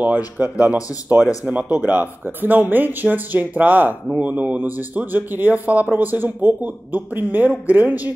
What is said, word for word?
lógica da nossa história cinematográfica. Finalmente, antes de entrar no, no, nos estudos, eu queria falar para vocês um pouco do primeiro grande